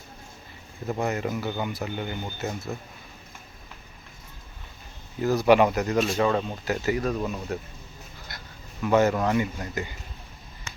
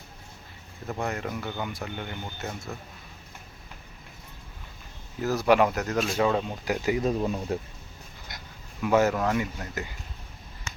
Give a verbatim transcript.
इथं पहा रंगकाम चाललेलं आहे मूर्त्यांचं. इथंच बनवतात, इथल्या जेवढ्या मूर्त्या आहेत ते इथंच बनवतात, बाहेरून आणत नाही ते.